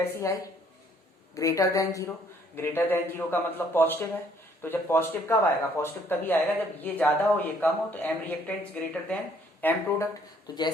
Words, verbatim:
कैसी आई, greater than zero. Greater than zero का मतलब पॉजिटिव है, तो जब पॉजिटिव कब आएगा, पॉजिटिव तभी आएगा जब ये ज्यादा हो ये कम हो, तो M reactants greater than M product. तो जैसे